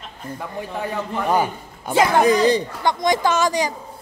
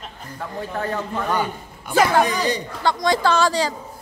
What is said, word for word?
đập môi to vô đi. Đập môi to đi.